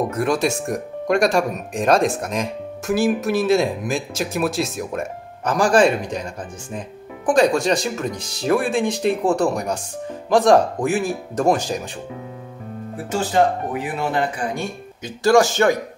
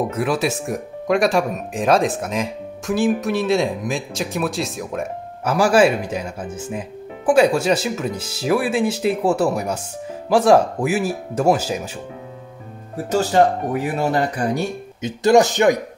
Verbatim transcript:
グロテスク。これが多分エラですかね。プニンプニンでね、めっちゃ気持ちいいっすよ、これ。アマガエルみたいな感じですね。今回こちらシンプルに塩茹でにしていこうと思います。まずはお湯にドボンしちゃいましょう。沸騰したお湯の中にいってらっしゃい。